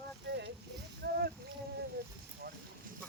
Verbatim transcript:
দেখি তোদের